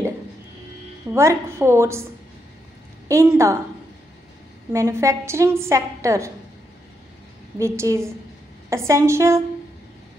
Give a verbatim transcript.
workforce in the manufacturing sector, which is essential